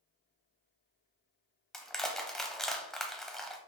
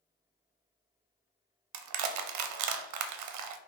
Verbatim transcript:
(no speech)